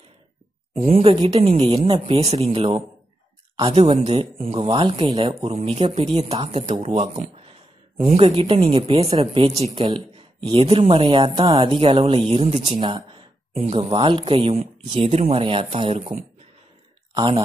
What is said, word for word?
உங்ககிட்ட நீங்கள் என்ன பேசுகிறீங்களோ அது வந்து உங்கள் வாழ்க்கையில் ஒரு மிகப்பெரிய தாக்கத்தை உருவாக்கும். உங்ககிட்ட நீங்கள் பேசுகிற பேச்சுக்கள் எதிர்மறையாக தான் அதிக அளவில் இருந்துச்சுன்னா உங்கள் வாழ்க்கையும் எதிர்மறையாக தான் இருக்கும். ஆனால்